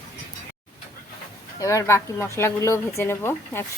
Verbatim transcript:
এবার বাকি মশলাগুলোও ভেজে নেব।